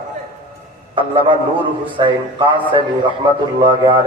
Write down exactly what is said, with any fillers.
আল্লামা নূর হুসাইন কাসেমি রহমাতুল্লাহ